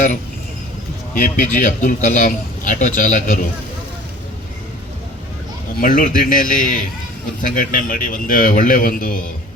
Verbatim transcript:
APJ Abdul Kalam auto ಚಾಲಕರು ಮಳ್ಳೂರು ದಿಣ್ಣೆಯಲ್ಲಿ ಒಂದು ಸಂಘಟನೆ ಮಾಡಿ ಒಂದೇ ಒಳ್ಳೆ ಒಂದು